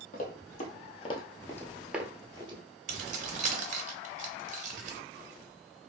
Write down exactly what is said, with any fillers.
(no speech)